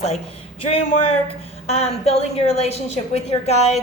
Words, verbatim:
like dream work, um, building your relationship with your guides.